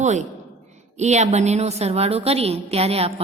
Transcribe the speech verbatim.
હોય એ આ બંનેનો સરવાળો કરીએ ત્યારે આપણને